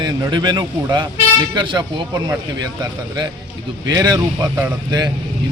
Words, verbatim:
ನಡುವೆನೂ ಕೂಡ liquor shop open ಮಾಡ್ತೀವಿ ಅಂತ ಅಂತಂದರೆ ಇದು ಬೇರೆ ರೂಪ ತಾಳುತ್ತೆ.